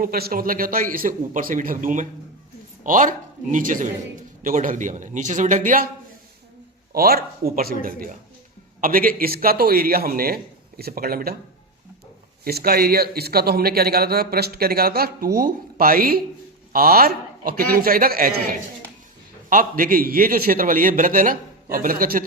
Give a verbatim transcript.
Press का मतलब क्या होता है, इसे ऊपर से भी ढक दूं मैं और नीचे से भी ढक, देखो ढक दिया मैंने, नीचे से भी ढक दिया और ऊपर से भी ढक दिया। अब देखिए इसका तो एरिया हमने, इसे पकड़ना बेटा, इसका एरिया, इसका तो हमने क्या निकाला था, पृष्ठ क्या निकाला था, टू पाई आर और कितनी ऊंचाई तक, एच ऊंचाई। अब देखिए ये जो क्षेत्र वाली, ये वृत्त है ना, और वृत्त का क्षेत्र